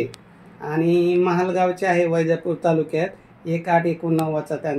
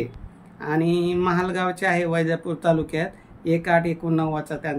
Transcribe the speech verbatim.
आणि महालगावचे आहे वैजापूर तालुक्यात एक आठ एकोणनव्वदचा त्यांचा